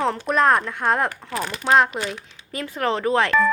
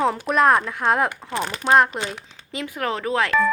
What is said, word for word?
หอมกุหลาบนะคะแบบหอมมากๆเลยนิ่มสโลว์ด้วย